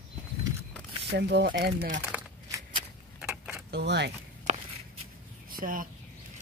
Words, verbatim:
symbol and the, the light. So